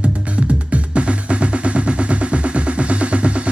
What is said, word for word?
(no speech)